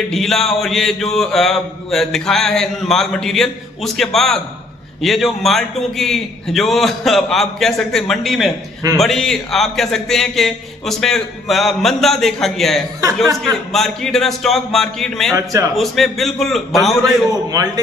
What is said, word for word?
ढीला और ये जो दिखाया है माल मटेरियल, उसके बाद ये जो माल्टों की जो आप कह सकते हैं मंडी में बड़ी आप कह सकते हैं कि उसमें मंदा देखा गया है, जो उसकी मार्केट है ना, स्टॉक मार्केट में, अच्छा। उसमें बिल्कुल भाव नहीं।